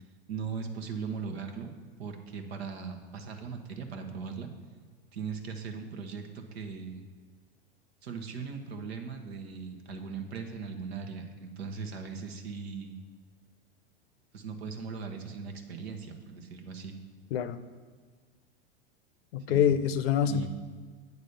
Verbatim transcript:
no es posible homologarlo porque para pasar la materia, para aprobarla, tienes que hacer un proyecto que solucione un problema de alguna empresa en algún área. Entonces a veces sí, pues no puedes homologar eso sin la experiencia, por decirlo así. Claro. Ok, Sí. eso suena bastante.